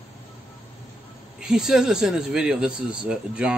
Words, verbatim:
he says this in his video. This is uh, John